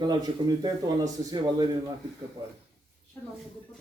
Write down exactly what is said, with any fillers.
виконавчого комітету Анастасія Валеріївна Підкопай. Шановні депутати.